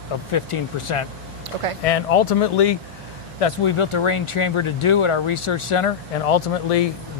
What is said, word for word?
of fifteen percent. Okay. And ultimately, that's what we built the rain chamber to do at our research center. And ultimately,